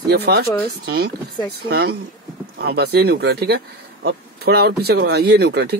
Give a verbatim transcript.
ये first, second, हाँ बस ये न्यूट्रल, ठीक है। अब थोड़ा और पीछे करो, ये न्यूट्रल, ठीक है।